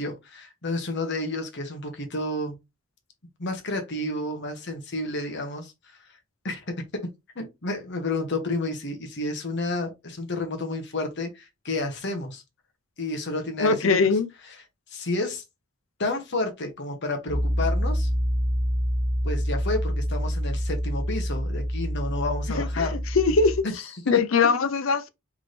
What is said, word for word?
Entonces uno de ellos que es un poquito más creativo, más sensible, digamos, me, me preguntó, primo, ¿y si, y si es una, es un terremoto muy fuerte, qué hacemos? Y solo atiné a Ok. decirnos, si es tan fuerte como para preocuparnos, pues ya fue, porque estamos en el séptimo piso, de aquí no, no vamos a bajar. De aquí vamos esas